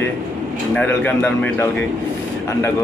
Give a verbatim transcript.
नारियल के अंदर में डाल के अंडा को